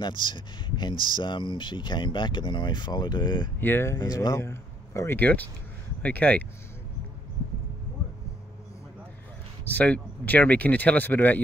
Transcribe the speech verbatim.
That's hence um, she came back, and then I followed her yeah, as yeah, well. Yeah. Very good. Okay. So, Jeremy, can you tell us a bit about